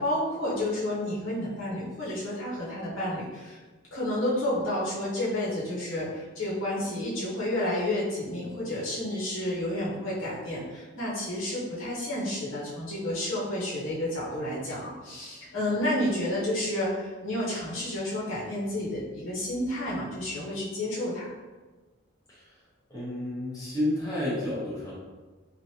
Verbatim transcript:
包括就是说你和你的伴侣，或者说他和他的伴侣，可能都做不到说这辈子就是这个关系一直会越来越紧密，或者甚至是永远不会改变，那其实是不太现实的，从这个社会学的一个角度来讲。嗯，那你觉得就是你有尝试着说改变自己的一个心态吗？就学会去接受它？嗯，心态角度上。